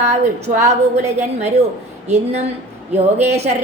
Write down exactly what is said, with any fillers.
വിക്ഷ്വാകുകുലജന്മരു ഇന്നും യോഗേശ്വര